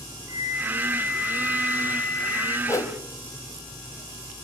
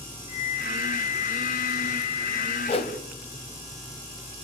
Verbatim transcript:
(no speech)